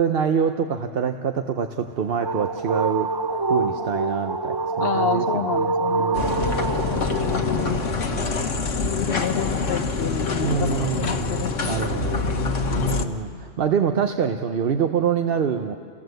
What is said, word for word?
内容とか働き方とかちょっと前とは違う風にしたいなみたいな、そんなああ、感じですそうなんですよね。なるほど。まあでも確かにその拠り所になるも